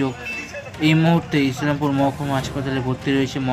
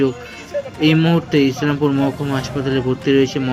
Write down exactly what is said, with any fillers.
এই মুহূর্তে ইসলামপুর মহকুমা হাসপাতালে ভর্তি রয়েছে।